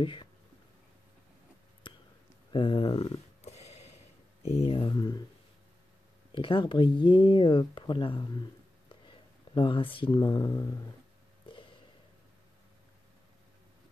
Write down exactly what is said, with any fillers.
Euh, et euh, et l'arbre y est euh, pour la l'enracinement.